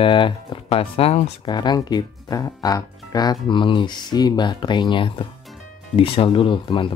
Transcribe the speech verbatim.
Sudah terpasang, sekarang kita akan mengisi baterainya tuh. Diesel dulu teman-teman.